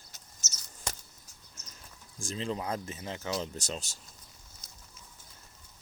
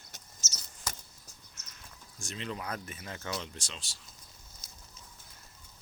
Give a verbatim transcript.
زميله معدي هناك اهوت بيصوصو.